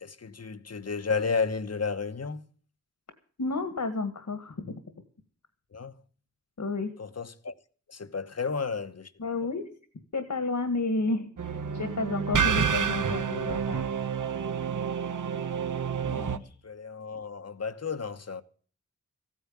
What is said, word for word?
Est-ce que tu tu es déjà allé à l'île de la Réunion? Non, pas encore. Non? Oui. Pourtant c'est pas c'est pas très loin là, de chez Bah, toi. oui, c'est pas loin, mais j'ai pas encore eu l'occasion d'aller là-bas. Tu peux aller en en bateau, non, ça